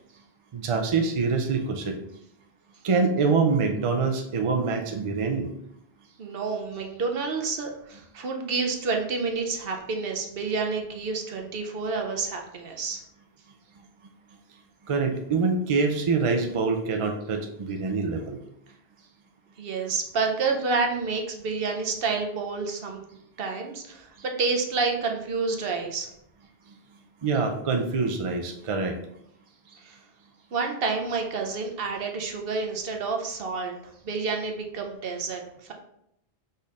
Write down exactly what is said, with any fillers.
Jasi, seriously question. Can ever McDonald's ever match biryani? No, McDonald's food gives twenty minutes happiness. Biryani gives twenty-four hours happiness. Correct. Even K F C rice bowl cannot touch biryani level. Yes, burger brand makes biryani style bowls sometimes, but taste like confused rice. Yeah, confused rice. Correct. One time my cousin added sugar instead of salt. Biryani became dessert.